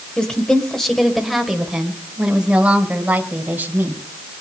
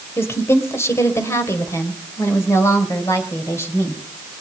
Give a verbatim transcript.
He was convinced that she could have been happy with him when it was no longer likely they should meet.